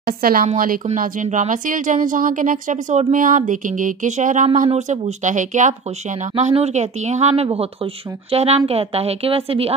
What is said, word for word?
अस्सलामुअलैकुम नाज़रीन, drama serial जाने जहाँ के नेक्स्ट एपिसोड में आप देखेंगे कि शहराम महनूर से पूछता है कि आप खुश हैं ना। महनूर कहती है हाँ मैं बहुत खुश हूँ। शहराम कहता है कि वैसे भी